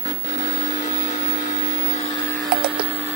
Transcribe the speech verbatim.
(no speech)